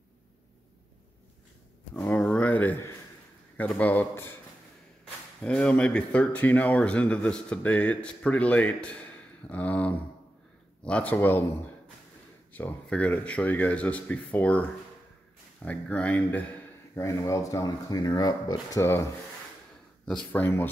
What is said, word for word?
Alrighty, got about, well, maybe thirteen hours into this today. It's pretty late. Um, lots of welding. So figured I'd show you guys this before I grind, grind the welds down and clean her up. But uh, this frame was